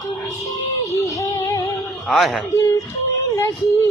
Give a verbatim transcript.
हाय हाय